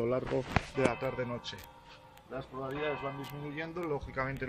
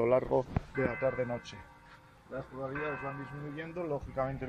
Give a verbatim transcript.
a lo largo de la tarde-noche. Las probabilidades van disminuyendo, lógicamente